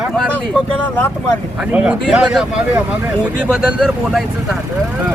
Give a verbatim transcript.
मारली, लात मारली. आणि मोदी बद्दल मोदी बद्दल जर बोलायचं झालं